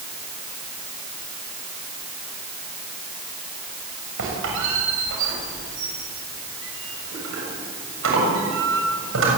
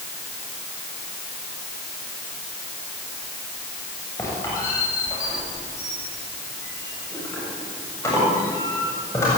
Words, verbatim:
(no speech)